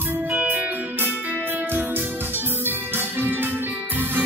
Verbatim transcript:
(no speech)